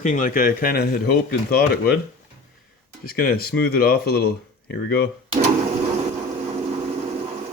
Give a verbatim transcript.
Looking like I kind of had hoped and thought it would. Just gonna smooth it off a little. Here we go.